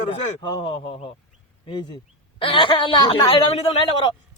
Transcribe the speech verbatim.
এই যে না না এটা আমি নিতাম না, এটা করো